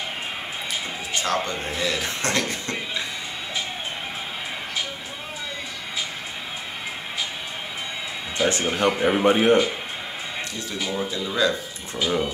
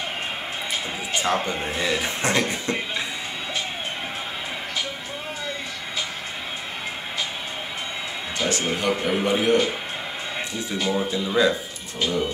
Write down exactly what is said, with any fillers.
the top of the head. It's actually gonna help everybody up. He's doing more work than the ref. For real.